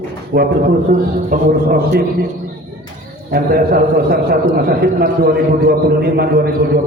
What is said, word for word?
Wabil khusus pengurus O S I M M T S Al-Kosar satu masa khidmat dua ribu dua puluh lima dua ribu dua puluh